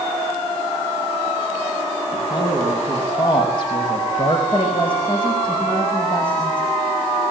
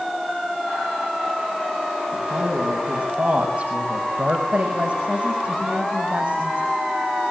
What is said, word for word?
Hollywood good thoughts were the birth. But it was pleasant to hear her thus